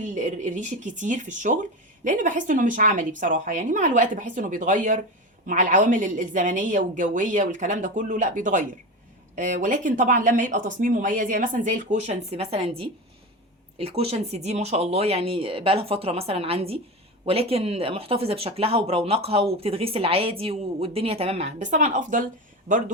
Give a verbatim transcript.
الريش الكتير في الشغل، لان بحس انه مش عملي بصراحه. يعني مع الوقت بحس انه بيتغير مع العوامل الزمنيه والجويه والكلام ده كله، لا بيتغير. آه ولكن طبعا لما يبقى تصميم مميز، يعني مثلا زي الكوشنس مثلا، دي الكوشنس دي ما شاء الله يعني بقى لها فتره مثلا عندي، ولكن محتفظه بشكلها وبرونقها وبتتغسل عادي والدنيا تمام معاها. بس طبعا افضل برضو